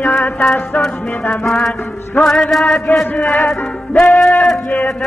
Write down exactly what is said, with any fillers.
Ja, das uns mit der Mann, Schreuder geslet, der